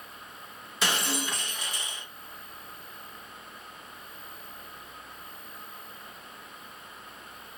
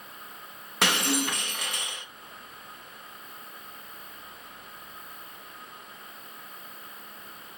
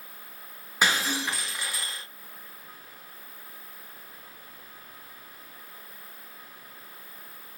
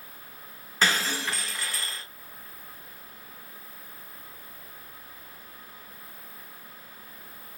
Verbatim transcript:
(no speech)